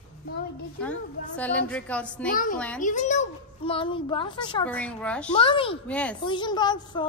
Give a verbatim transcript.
Mommy, did you huh? know brown cylindrical snake Mommy, plant? Even though Mommy, brown fish are... Spring rush. Mommy! Yes. Poison dog frogs.